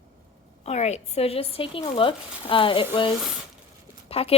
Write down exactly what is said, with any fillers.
All right, so just taking a look, uh, it was packaged